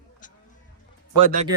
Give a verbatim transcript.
બધા કે